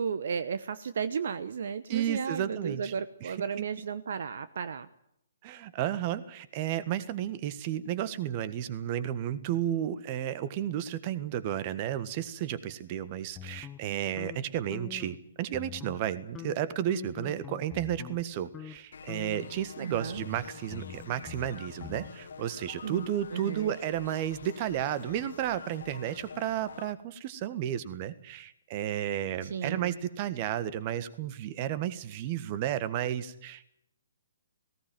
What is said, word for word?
É é fácil até demais, né, tipo assim: Isso, "Ai meu Deus, exatamente. agora agora me ajuda a parar a parar". Aham. Eh, mas também esse negócio de minimalismo me lembra muito, eh, o que a indústria tá indo agora, né, eu não sei se você já percebeu, mas, eh, antigamente antigamente não, vai, época dois mil, quando a internet começou, eh, tinha esse negócio de maxismo maximalismo, né, ou seja, tudo tudo era mais detalhado, mesmo pra pra internet ou pra pra construção mesmo, né. Eh, era Sim. mais detalhado, era mais com vi era mais vivo, né, era mais